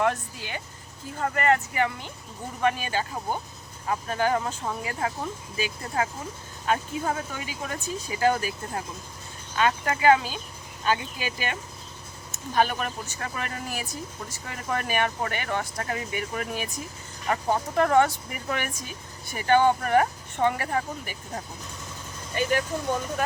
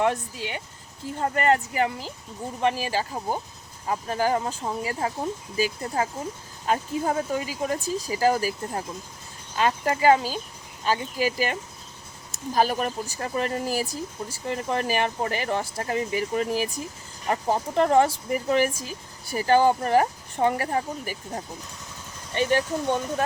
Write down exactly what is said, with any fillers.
রস দিয়ে কিভাবে আজকে আমি গুড় বানিয়ে দেখাবো। আপনারা আমার সঙ্গে থাকুন, দেখতে থাকুন, আর কিভাবে তৈরি করেছি সেটাও দেখতে থাকুন। আখটাকে আমি আগে কেটে ভালো করে পরিষ্কার করে নিয়েছি। পরিষ্কার করে নেওয়ার পরে রসটাকে আমি বের করে নিয়েছি, আর কতটা রস বের করেছি সেটাও আপনারা সঙ্গে থাকুন, দেখতে থাকুন। এই দেখুন বন্ধুরা,